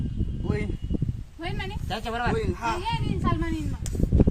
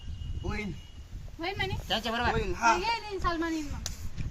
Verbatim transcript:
होईल होईल म्हणे त्याच्या बरोबर होईल. हा सलमान